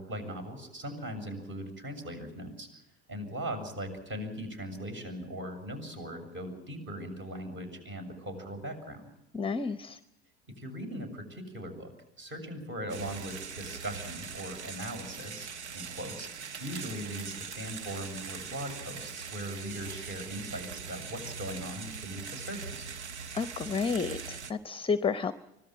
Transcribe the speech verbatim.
light novels sometimes include translator's notes, and blogs like Tanuki Translation or No Sword go deeper into language and the cultural background. Nice. If you're reading a particular book, searching for it along with discussion or analysis, in quotes, usually leads to fan forums or blog posts where readers share insights about what's going on beneath the surface. Oh, great. That's super helpful.